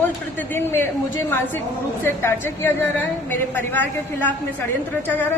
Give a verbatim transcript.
रोज प्रतिदिन मुझे मानसिक रूप से टार्चर किया जा रहा है। मेरे परिवार के खिलाफ में षड्यंत्र रचा जा रहा है।